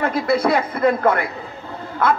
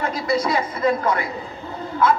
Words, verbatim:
নাকি বেশি অ্যাক্সিডেন্ট করে।